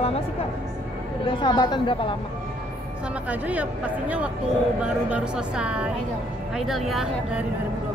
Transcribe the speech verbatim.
Lama sih Kak? Udah sahabatan berapa lama? Sama Kak Jo ya pastinya waktu baru-baru selesai Idol, Idol ya, ya. Dari dua ribu dua belas.